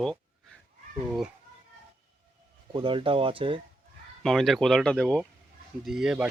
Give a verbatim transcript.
তো কোদালটাও আছে, মামিদের কোদালটা দেবো দিয়ে